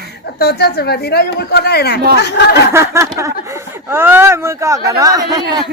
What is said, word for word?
ตัวเจ้าสวัสดีแล้วยังไม่ก็ได้นะเอ้ยมือกอกกันเนาะ